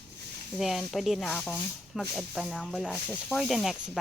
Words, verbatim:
Then, pwede na akong mag-add pa ng molasses for the next batch.